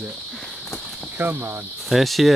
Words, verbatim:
Come on. There she is.